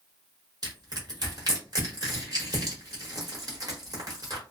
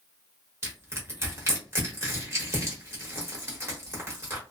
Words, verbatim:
(no speech)